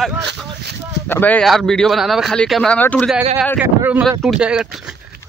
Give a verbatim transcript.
अबे यार वीडियो बनाना में खाली कैमरा मेरा टूट जाएगा यार, कैमरा मेरा टूट जाएगा।